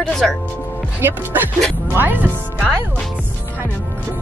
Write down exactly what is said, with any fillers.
For dessert. Yep. Why does the sky look kind of